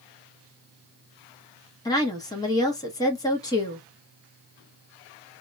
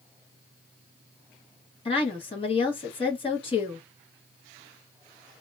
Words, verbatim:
And I know somebody else that said so too.